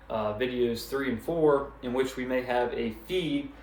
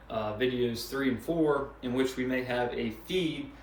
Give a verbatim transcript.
uh, videos three and four, in which we may have a feed